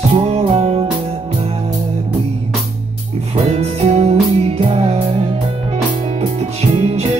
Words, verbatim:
swore on that night we'd be friends till we died, but the changes